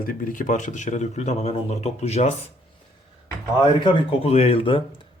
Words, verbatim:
Bir iki parça dışarı döküldü ama ben onları toplayacağız. Harika bir koku da yayıldı.